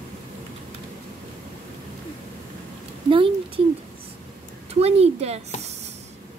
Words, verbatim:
nineteen deaths, twenty deaths.